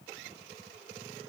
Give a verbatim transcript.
(no speech)